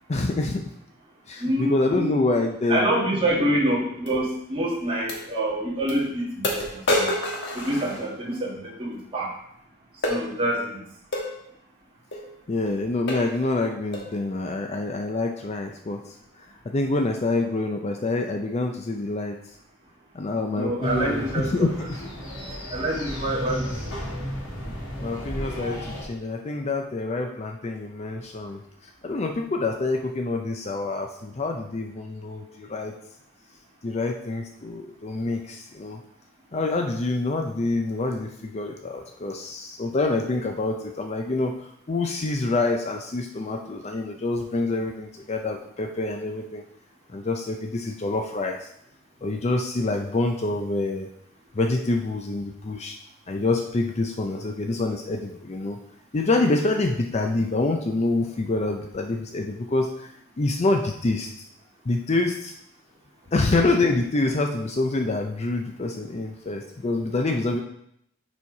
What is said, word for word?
because I don't know why. I Then love it while growing up because most nights uh, we always eat breakfast. So we do satatebu potato with pap. So that's it. yeah, you know me, I did not like beans then. I, I I liked rice, but I think when I started growing up, I started I began to see the light, and now my No, I like opinion different stuff. I like this while while my opinion started to change. And I think that the ripe plantain you mentioned, I don't know people that started cooking all this sour food. How did they even know the right the right things to to mix? You know, how, how did you know? How did they know? How did they figure it out? Because sometimes I think about it, I'm like, you know, who sees rice and sees tomatoes and you know just brings everything together with pepper and everything, and just say, okay, this is jollof rice, or you just see like bunch of uh, vegetables in the bush, and you just pick this one and say, okay, this one is edible. You know, especially especially bitter leaf. I want to know who figured out bitter leaf is edible because it's not the taste. The taste I don't think the taste has to be something that drew the person in first because bitter leaf is